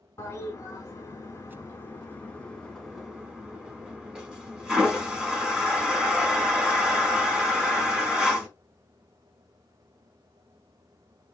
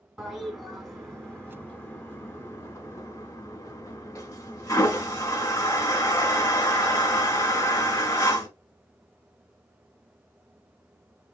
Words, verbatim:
(no speech)